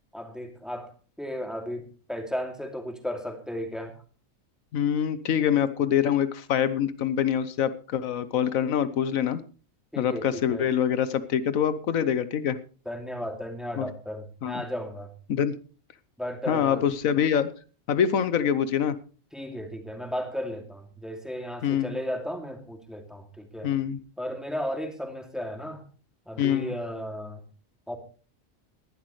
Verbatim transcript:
आप देख आपके अभी पहचान से तो कुछ कर सकते हैं क्या? हम्म ठीक है, मैं आपको दे रहा हूँ, एक फाइव कंपनी है, उससे आप कॉल करना और पूछ लेना। और ठीक है आपका ठीक है। सिविल वगैरह सब ठीक है तो वो आपको दे देगा, ठीक है। धन्यवाद धन्यवाद और डॉक्टर, मैं हाँ, आ जाऊंगा। धन बट हाँ, आप उससे अभी अभी फ़ोन करके पूछिए ना। ठीक है ठीक है, मैं बात कर लेता हूँ, जैसे यहाँ से हम्म चले जाता हूँ मैं पूछ लेता हूँ, ठीक है। हम्म पर मेरा और एक समस्या है ना, अभी हम्म